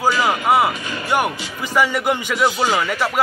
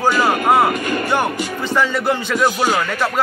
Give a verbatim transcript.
Volant, hein. Yo, freestyle les gommes, j'ai volant, n'est qu'après.